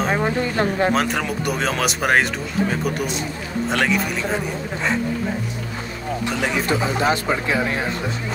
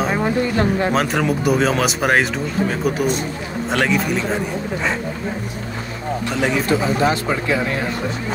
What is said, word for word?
I want to eat langar. मंत्र मुग्ध हो गया, मस्पराइज्ड हूँ कि मेरे को तो अलग ही फीलिंग आ रही है, अलग ही। तो अंदाज पढ़ के आ रहे हैं अंदर।